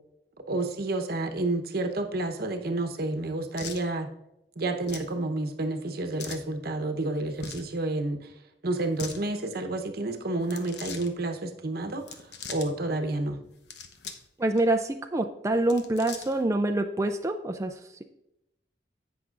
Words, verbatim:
O sí, o sea, en cierto plazo de que no sé, me gustaría ya tener como mis beneficios del resultado, digo, del ejercicio en, no sé, en dos meses, algo así. ¿Tienes como una meta y un plazo estimado o todavía no? Pues mira, así como tal un plazo no me lo he puesto, o sea, sí